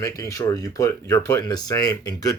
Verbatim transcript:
making sure you put you're putting the same in good